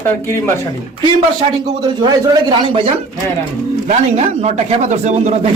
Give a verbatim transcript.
Cream বার শার্টিং cream বার শার্টিং কবুতরের জোড়া এই জোড়াটা কি রানিং ভাইজান? হ্যাঁ রানিং রানিং না নটটা খেপা ধরছে বন্ধুরা দেখ